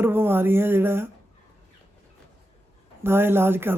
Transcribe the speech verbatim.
ਬਿਮਾਰੀਆਂ ਜਿਹੜਾ ਦਾ ਇਲਾਜ ਕਰ